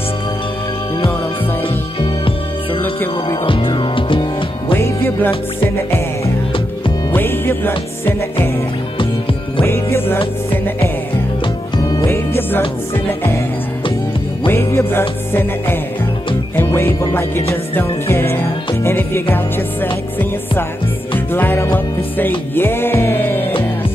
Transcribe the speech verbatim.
You know what I'm saying? So look at what we gonna do. Wave your blunts in the air. Wave your blunts in the air. Wave your blunts in the air. Wave your blunts in the air. Wave your blunts in the air. And wave them like you just don't care. And if you got your sacks and your socks, light them up and say yeah.